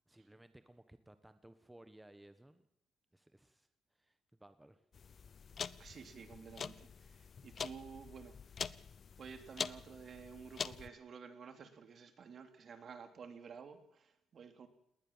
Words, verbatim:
simplemente como que toda tanta euforia y eso es, es, es bárbaro. Sí, sí, completamente. Y tú, bueno, voy a ir también a otro de un grupo que seguro que no conoces porque es español, que se llama Pony Bravo. Voy a ir con